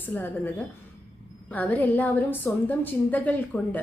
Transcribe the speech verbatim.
മനസ്സിലാകുന്നത് അവരെല്ലാവരും സ്വന്തം ചിന്തകൾ കൊണ്ട്